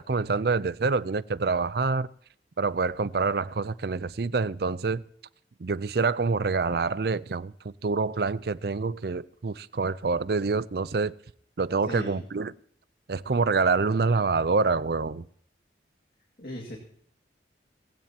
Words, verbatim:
comenzando desde cero, tienes que trabajar para poder comprar las cosas que necesitas. Entonces, yo quisiera como regalarle que a un futuro plan que tengo, que uf, con el favor de Dios, no sé, lo tengo que Sí. cumplir. Es como regalarle una lavadora, weón. Y sí.